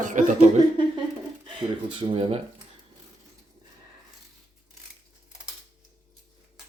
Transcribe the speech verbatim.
etatowych, których utrzymujemy.